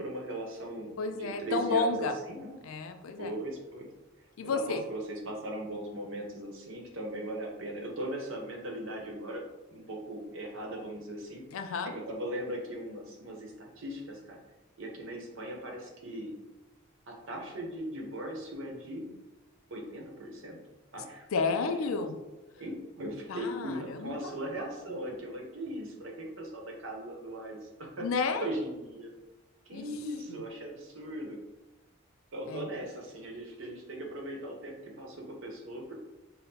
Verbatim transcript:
uma relação Pois de é, tão treze anos longa. assim, né. É, pois é. Pois, pois. E Eu aposto você? que vocês passaram bons momentos, assim, que também vale a pena. Eu tô nessa mentalidade agora um pouco errada, vamos dizer assim, é que eu Aham. estava lendo aqui umas umas estatísticas, cara, e aqui na Espanha parece que a taxa de divórcio é de oitenta por cento, acho. Sério? Sim, eu fiquei com com a Caramba! sua reação aqui, eu falei: "Que isso, pra que que o pessoal tá casando mais Né? hoje em dia?". Que isso, eu Ixi. achei absurdo. Então eu tô É. nessa, assim, a gente a gente tem que aproveitar o tempo que passou com a pessoa por